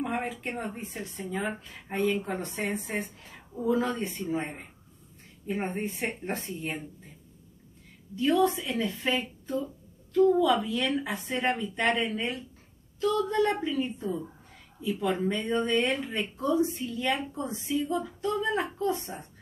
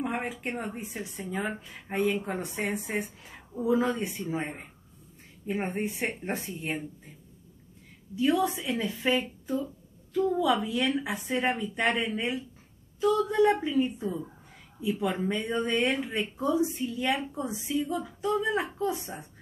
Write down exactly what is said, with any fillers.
Vamos a ver qué nos dice el Señor ahí en Colosenses uno diecinueve. Y nos dice lo siguiente. Dios, en efecto, tuvo a bien hacer habitar en él toda la plenitud y por medio de él reconciliar consigo todas las cosas,